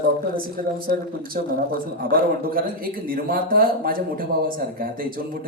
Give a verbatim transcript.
doctor रसिकराव sir तुमच्या मनापासून आभार मानतो, कारण एक निर्माता माझ्या मोठ्या भावासारखा, आता याच्यावर मोठं